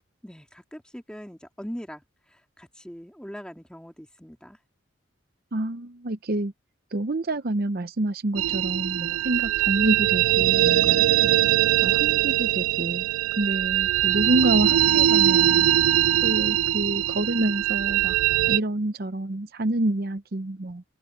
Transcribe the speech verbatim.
네. 가끔씩은 이제 언니랑 같이 올라가는 경우도 있습니다. 아 이렇게 또 혼자 가면 말씀하신 것처럼 뭐 생각 정리도 되고 뭔가 약간 환기도 되고 근데 또 누군가와 함께 가면 또 그 걸으면서 막 이런저런 사는 이야기 뭐